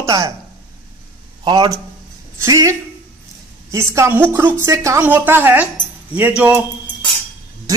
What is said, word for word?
होता है। और फिर इसका मुख्य रूप से काम होता है ये जो